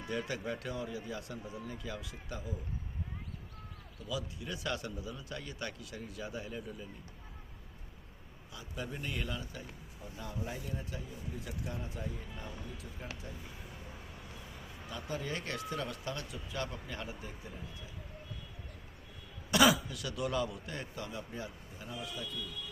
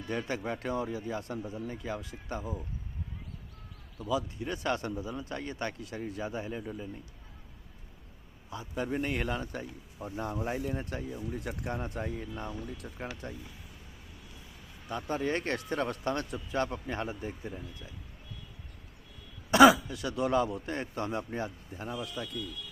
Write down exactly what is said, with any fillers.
देर तक बैठे हों और यदि आसन बदलने की आवश्यकता हो तो बहुत धीरे से आसन बदलना चाहिए ताकि शरीर ज़्यादा हिले डुले नहीं। हाथ पैर भी नहीं हिलाना चाहिए और ना अंगड़ाई लेना चाहिए, उंगली चटकाना चाहिए, ना उंगली चटकाना चाहिए। तात्पर्य यह है कि स्थिर अवस्था में चुपचाप अपनी हालत देखते रहना चाहिए। इससे दो लाभ होते हैं। एक तो हमें अपनी ध्यानावस्था की